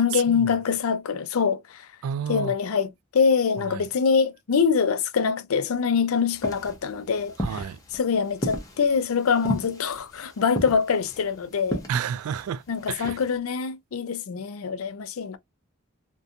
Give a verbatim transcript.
弦楽サークル、そう、っていうのあに入って、あ、なんかはい。別に人数が少なくて、そんなに楽しくなかったので、はい。すぐ辞めちゃって、それからもうずっとバイトばっかりしてるので、なんかサークルね、いいですね。羨ましいな。